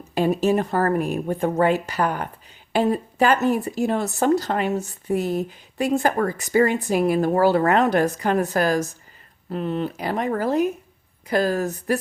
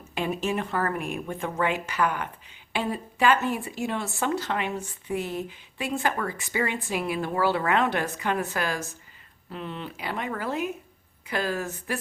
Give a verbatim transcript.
and in harmony with the right path. And that means, you know, sometimes the things that we're experiencing in the world around us kind of says, mm, am I really? Because this